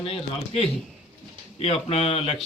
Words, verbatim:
ਨੇ ਰਲ ਕੇ ਹੀ ਇਹ ਆਪਣਾ ਇਲੈਕਸ਼ਨ